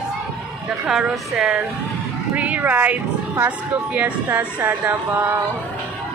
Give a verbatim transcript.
The carousel, free rides, Pasko Fiesta sa Davao.